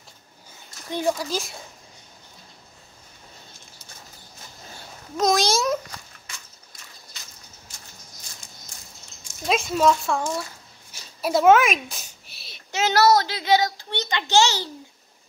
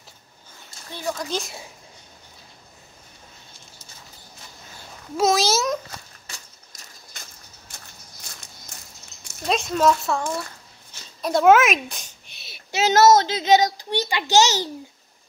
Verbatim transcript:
Okay, look at this. Boing! There's Muffle. And the birds. They're no, they're gonna tweet again.